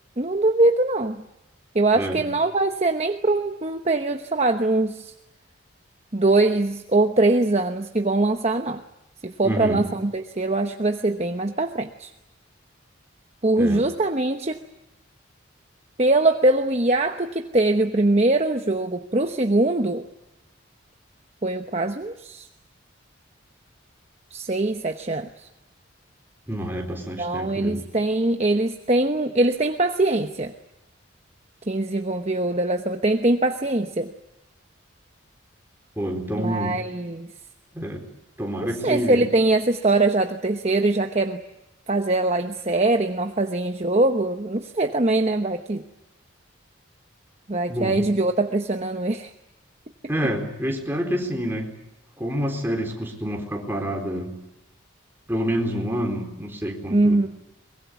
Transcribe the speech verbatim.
Não duvido, não. Eu acho que É. não vai ser nem por um, um período, sei lá, de uns dois ou três anos que vão lançar, não. Se for para lançar Uhum. um terceiro, eu acho que vai ser bem mais para frente. Por É. justamente pelo, pelo hiato que teve o primeiro jogo para o segundo, foi quase uns seis, sete anos. Não, é bastante Então, tempo eles mesmo. têm, eles têm, eles têm paciência. Quem desenvolveu o The Last of Us tem, tem paciência. Pô, então, Mas é, não tomara sei se ele que. tem essa história já do terceiro e já quer fazer ela em série e não fazer em jogo. Não sei também, né? Vai que, vai que a Bom, H B O tá pressionando ele. é, eu espero que assim, né? Como as séries costumam ficar paradas pelo menos um ano, não sei quanto, Uhum.